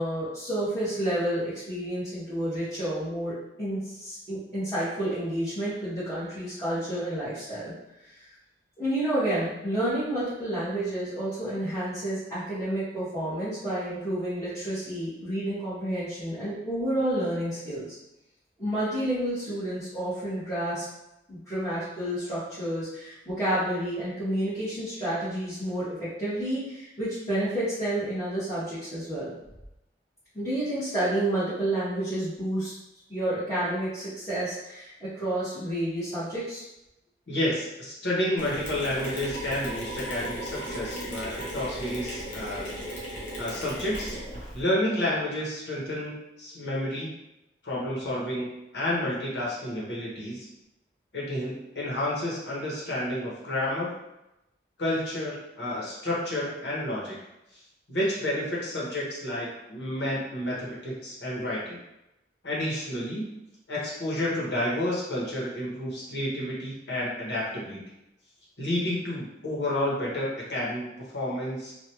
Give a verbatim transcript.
uh, surface level experience into a richer, more ins- in- insightful engagement with the country's culture and lifestyle. And you know, again, learning multiple languages also enhances academic performance by improving literacy, reading comprehension, and overall learning skills. Multilingual students often grasp grammatical structures, vocabulary, and communication strategies more effectively, which benefits them in other subjects as well. Do you think studying multiple languages boosts your academic success across various subjects? Yes, studying multiple languages can boost academic success uh, across various uh, uh, subjects. Learning languages strengthens memory, problem solving, and multitasking abilities. It en- enhances understanding of grammar, culture, uh, structure, and logic, which benefits subjects like math- mathematics and writing. Additionally, exposure to diverse culture improves creativity and adaptability, leading to overall better academic performance.